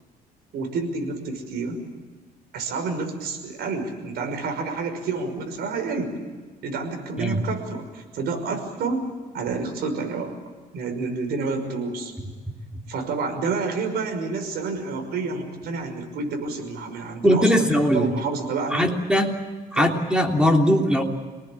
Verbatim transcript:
وتنتج نفط كتير. اسعار النفط قلت، انت عندك حاجه حاجه كتير موجوده سعرها قل، انت عندك منها كثره، فده اثر على الاقتصاد بتاع العراق، الدنيا بدات تبوظ. فطبعا ده بقى غير بقى ان الناس زمان عراقيه مقتنعه ان الكويت ده جزء من عندنا، كنت لسه هقول محافظه بقى. حتى حتى برضه لو